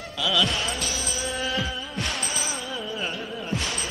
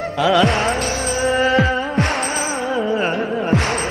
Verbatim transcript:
Ah